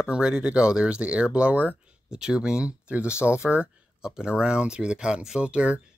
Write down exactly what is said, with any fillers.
and ready to go. There's the air blower, the tubing through the sulfur, up and around through the cotton filter,